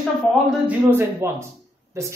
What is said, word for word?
of all the zeros and ones.